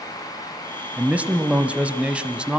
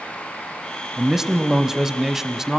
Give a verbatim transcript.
And Mister Malone's resignation was not